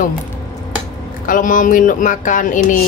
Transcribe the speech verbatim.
Kalau mau minum makan ini